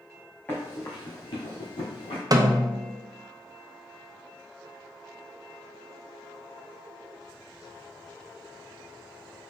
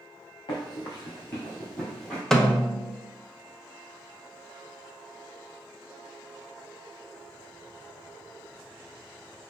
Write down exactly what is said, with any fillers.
(no speech)